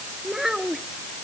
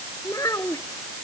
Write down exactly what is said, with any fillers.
Mouse